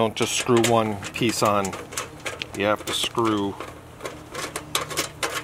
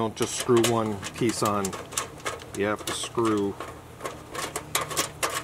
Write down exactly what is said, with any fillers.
Don't just screw one piece on, you have to screw